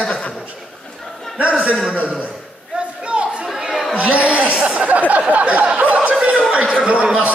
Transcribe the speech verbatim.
Never thought. Now does anyone know the way? There's got to be a way. Yes! There's got to be a way to the